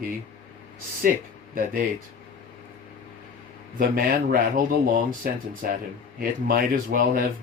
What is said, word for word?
he sick that date. The man rattled a long sentence at him. It might as well have